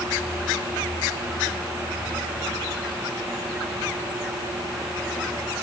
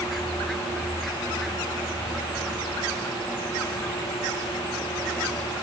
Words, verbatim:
(no speech)